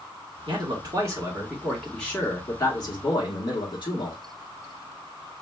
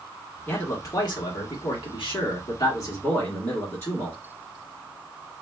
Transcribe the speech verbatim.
He had to look twice, however, before he could be sure that that was his boy in the middle of the tumult.